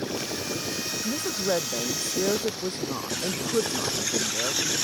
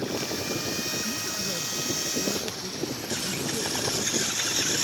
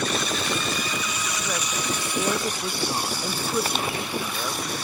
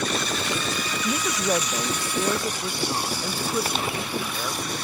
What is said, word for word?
Missus Red Bone scares the person off and puts on his